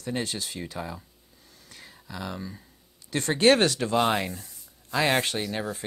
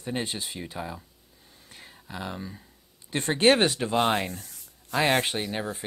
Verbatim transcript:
then it's just futile. Um, to forgive is divine. I actually never forgive.